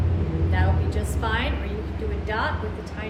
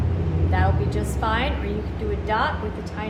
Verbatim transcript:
That'll be just fine, or you can do a dot with the tiny